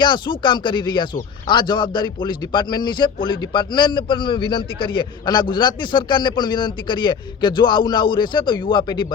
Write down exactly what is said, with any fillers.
ક્યાં શું કામ કરી રહ્યા છો? આ જવાબદારી પોલીસ ડિપાર્ટમેન્ટની છે. પોલીસ ડિપાર્ટમેન્ટને પણ વિનંતી કરીએ અને આ ગુજરાતની સરકારને પણ વિનંતી કરીએ કે જો આવું ના આવું રહેશે તો યુવા પેઢી